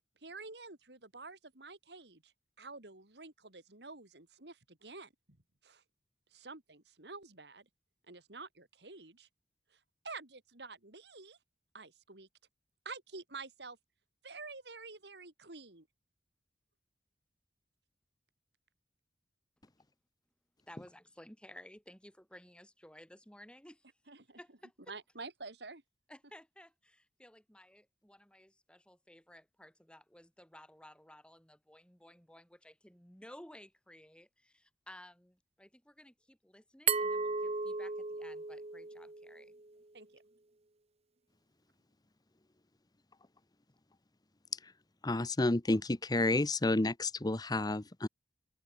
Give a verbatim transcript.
Peering in through the bars of my cage, Aldo wrinkled his nose and sniffed again. Something smells bad, and it's not your cage. And it's not me, I squeaked. I keep myself very, very, very clean. That was excellent, Carrie. Thank you for bringing us joy this morning. my my pleasure. I feel like my one of my special favorite parts of that was the rattle, rattle, rattle and the boing, boing, boing, which I can no way create. Um, but I think we're going to keep listening and then we'll give feedback at the end. But great job, Carrie. Thank you. Awesome. Thank you, Carrie. So next we'll have... Um,